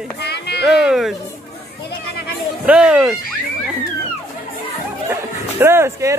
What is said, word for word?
Terus. Terus, kiri.